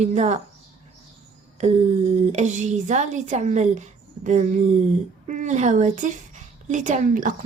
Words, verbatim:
من الأجهزة اللي تعمل من الهواتف اللي تعمل